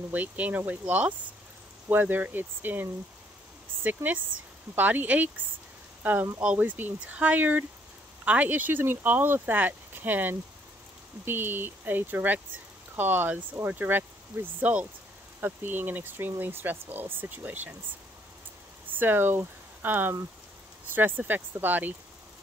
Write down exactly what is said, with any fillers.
weight gain or weight loss, whether it's in sickness, body aches, um, always being tired, eye issues. I mean, all of that can be a direct cause or a direct result of being in extremely stressful situations. So um, stress affects the body.